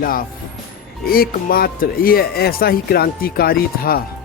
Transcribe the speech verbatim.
खिलाफ। एकमात्र यह ऐसा ही क्रांतिकारी था